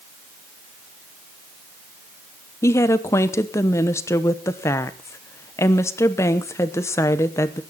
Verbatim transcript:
He had acquainted the minister with the facts, and Mister Banks had decided that the